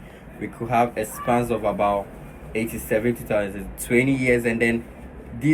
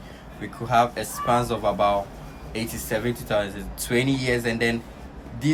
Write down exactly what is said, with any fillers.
we could have a span of about eighty, seventy thousand, twenty years, and then